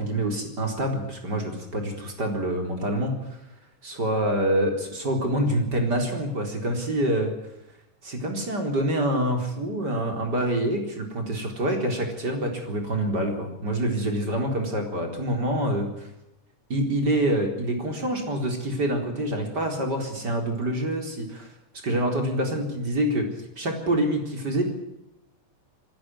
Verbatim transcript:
guillemets, aussi instable, parce que moi je le trouve pas du tout stable euh, mentalement, soit, euh, soit aux commandes d'une telle nation, quoi. C'est comme si, euh, c'est comme si on donnait à un fou, un, un barillet, que tu le pointais sur toi et qu'à chaque tir, bah, tu pouvais prendre une balle, quoi. Moi je le visualise vraiment comme ça, quoi. À tout moment, euh, il, il est, euh, il est conscient, je pense, de ce qu'il fait d'un côté. J'arrive pas à savoir si c'est un double jeu, si... Parce que j'avais entendu une personne qui disait que chaque polémique qu'il faisait,